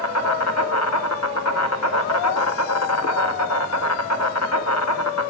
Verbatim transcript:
(no speech)